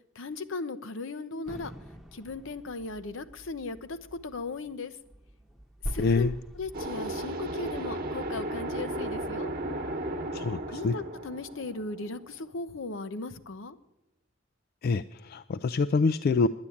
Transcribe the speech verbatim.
短時間の軽い運動なら気分転換やリラックスに役立つことが多いんです。数分のえストレッチや深呼吸でも効果を感じやすいですよ。ー、そうなんであなすね。たが試しているリラックス方法はありますか？ええ、私が試しているの